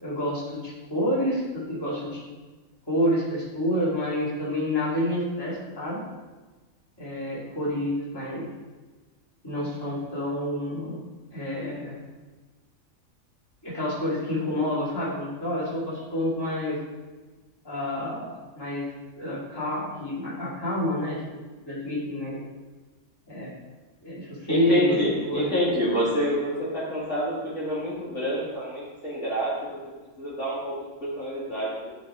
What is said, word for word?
Eu gosto de cores, eu te- gosto de cores, texturas, mas também nada em excesso, sabe? É, cores, mas não são tão é, aquelas cores que incomodam, sabe? Quando você olha, eu gosto de tons mais ah, mais ah, ca- que a- acalma, né? Tipo, transmitem mais é, é, sossego, essas Entendi, coisas. entendi. Você você tá cansado porque tá muito branco, tá muito sem graça e você precisa dar um pouco de personalidade